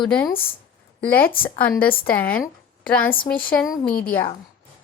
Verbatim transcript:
Students, let's understand transmission media.